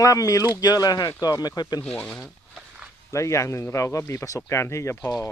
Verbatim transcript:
ล่ำมีลูกเยอะแล้วฮะก็ไม่ค่อยเป็นห่วงนะฮะและอย่างหนึ่งเราก็มีประสบการณ์ที่จะพอ